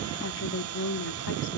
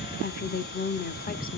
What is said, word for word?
after they blow their pipes